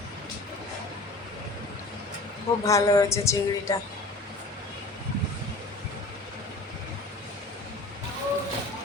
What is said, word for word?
খুব ভালো হয়েছে চিংড়িটা।